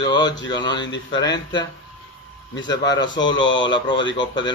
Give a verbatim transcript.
Oggi con Non Indifferente mi separa solo la prova di Coppa del